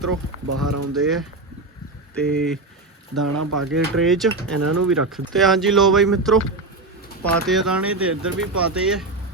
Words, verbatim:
ਮਿੱਤਰੋ ਬਾਹਰ ਆਉਂਦੇ ਆ ਤੇ ਦਾਣਾ ਪਾ ਕੇ ਟਰੇ 'ਚ ਇਹਨਾਂ ਨੂੰ ਵੀ ਰੱਖ ਤੇ ਹਾਂਜੀ ਲੋ ਬਾਈ ਮਿੱਤਰੋ ਪਾਤੇ ਦਾਣੇ ਤੇ ਇੱਧਰ ਵੀ ਪਾਤੇ ਆ